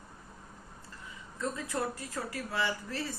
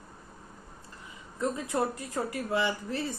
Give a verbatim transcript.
क्योंकि छोटी छोटी बात भी